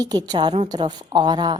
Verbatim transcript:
के चारों तरफ ऑरा